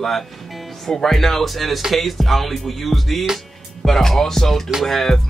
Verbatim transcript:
Like, for right now it's in its case, I only will use these, but I also do have